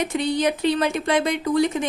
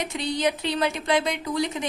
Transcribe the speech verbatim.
three या three multiply by two लिख दें